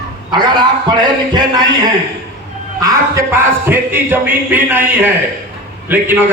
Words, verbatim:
अगर आप पढ़े लिखे नहीं हैं, आपके पास खेती जमीन भी नहीं है, लेकिन अगर